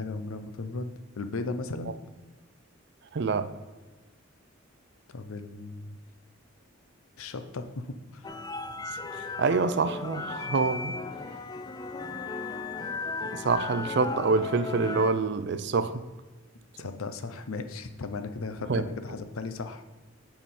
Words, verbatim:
حاجة عمرها ما تبرد، البيضة مثلا. لا. طب ال- الشطة. أيوة صح. هو صح، الشطة أو الفلفل اللي هو ال- السخن. تصدق صح، ماشي. طب انا كده خدت، انا كده حسبتها لي صح.